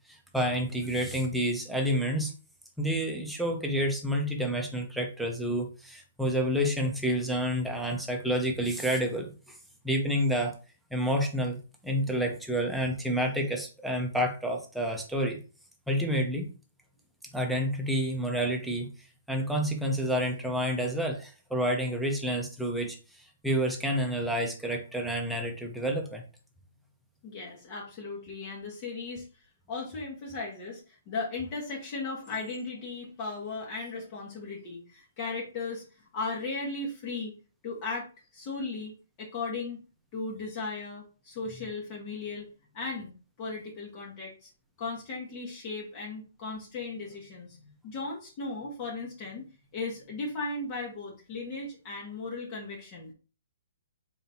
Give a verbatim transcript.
By integrating these elements, the show creates multidimensional characters who, whose evolution feels earned and psychologically credible, deepening the emotional, intellectual, and thematic as- impact of the story. Ultimately, identity, morality, and consequences are intertwined as well, providing a rich lens through which viewers can analyze character and narrative development. Yes, absolutely. And the series also emphasizes the intersection of identity, power, and responsibility. Characters are rarely free to act solely according to desire, social, familial, and political contexts constantly shape and constrain decisions. Jon Snow, for instance, is defined by both lineage and moral conviction,